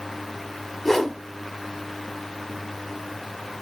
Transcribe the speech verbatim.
(no speech)